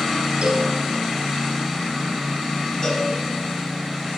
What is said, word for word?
(no speech)